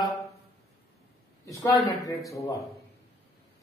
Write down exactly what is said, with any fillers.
Square matrix होगा।